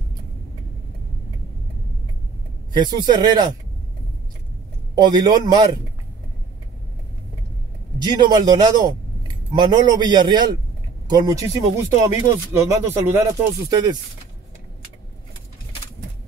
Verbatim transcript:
Jesús Herrera, Odilon Mar, Gino Maldonado, Manolo Villarreal. Con muchísimo gusto, amigos, los mando a saludar a todos ustedes.